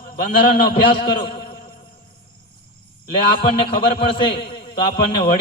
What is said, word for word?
બંધારણનો અભ્યાસ કરો એટલે આપણને ખબર પડશે તો આપણને